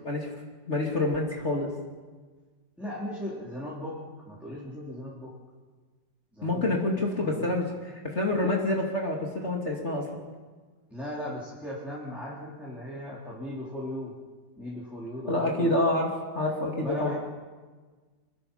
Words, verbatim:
ماليش ماليش في الرومانسي خالص. لا مش ذا نوت بوك، ما تقوليش ما شفتش ذا نوت بوك. ذا نوت ممكن بوك اكون شفته، بس انا مش افلام الرومانسي دي بتفرج على قصتها وانسى اسمها اصلا. لا لا، بس في افلام عارف انت اللي هي طب مي بيفور يو، مي بيفور يو ده لا برضه اكيد، اه عارف عارفه اكيد ده وانا بحب طبعا.